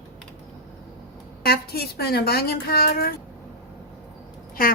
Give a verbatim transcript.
half teaspoon of onion powder,